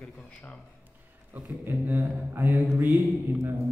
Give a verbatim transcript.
riconosciamo. Okay, and uh, I agree in um,